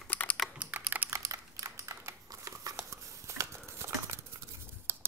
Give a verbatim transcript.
(no speech)